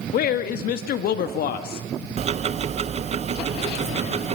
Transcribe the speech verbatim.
Where is Mister Wilberfloss?